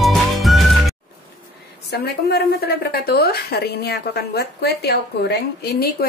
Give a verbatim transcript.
Assalamualaikum warahmatullahi wabarakatuh. Hari ini aku akan buat kue tiaw goreng. Ini kue